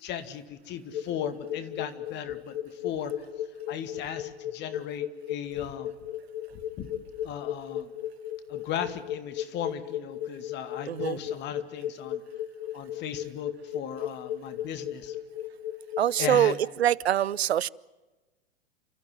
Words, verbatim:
ChatGPT before, but they've gotten better. But before, I used to ask it to generate a um, uh, a graphic image for me, you know, because uh, I Mm-hmm. post a lot of things on on Facebook for uh, my business, Oh, so and it's like um social.